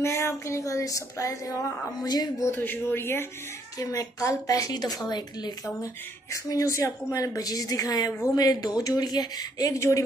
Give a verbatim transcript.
मैं आपके लिए कल सरप्राइज दे रहा हूँ। अब मुझे भी बहुत खुशी हो रही है कि मैं कल पहली दफ़ा लेके आऊँगा। इसमें जो से आपको मैंने बजीज दिखाए हैं वो मेरे दो जोड़ी है। एक जोड़ी